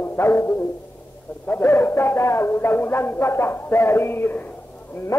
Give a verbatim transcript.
ثوب ارتدى ولولا انفتح تاريخ